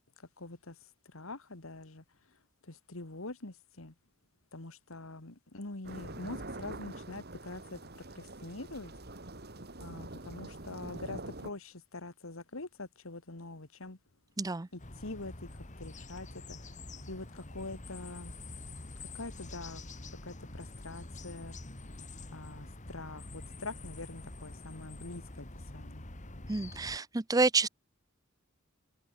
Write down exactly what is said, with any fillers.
какого-то страха даже, то есть тревожности, потому что, ну, и мозг сразу начинает пытаться это прокрастинировать, а, потому что гораздо проще стараться закрыться от чего-то нового, чем Да. идти в это и как-то решать это. И вот какое-то, какая-то, да, какая-то прострация, а, страх. Вот страх, наверное, такое самое близкое описание. М. Ну, твоя